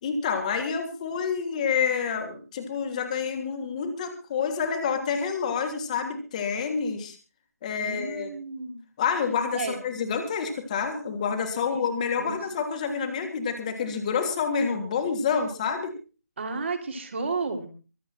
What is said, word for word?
Então, aí eu fui, eh, tipo, já ganhei mu muita coisa legal, até relógio, sabe, tênis, eh, Hum. ah, o guarda-sol É. é gigantesco, tá? O guarda-sol, o melhor guarda-sol que eu já vi na minha vida, que daqueles grossão mesmo, bonzão, sabe? Ai, que show!